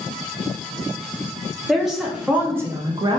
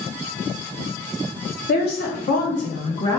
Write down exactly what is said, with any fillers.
There's that frog there on the ground.